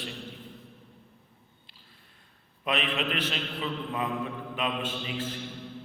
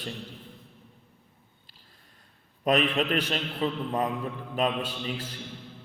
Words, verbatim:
ਸਿੰਘ ਜੀ। ਭਾਈ ਫਤਿਹ ਸਿੰਘ ਖੁਰਦ ਮਾਂਗਟ ਦਾ ਵਸਨੀਕ ਸੀ।